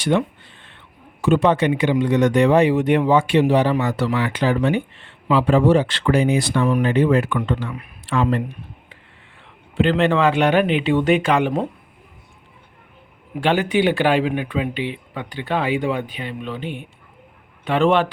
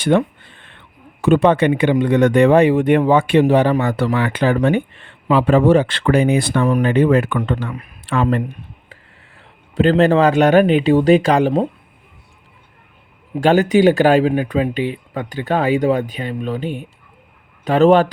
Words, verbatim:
ప్రార్థించుదాం. కృపా కనికరములు గల దేవా, ఈ ఉదయం వాక్యం ద్వారా మాతో మాట్లాడమని మా ప్రభు రక్షకుడైన యేసు నామమున నడి వేడుకుంటున్నాం. ఆమెన్. ప్రియమైన వారలారా, నేటి ఉదయకాలము గలతీలకు రాయబడినటువంటి పత్రిక ఐదవ అధ్యాయంలోని తరువాత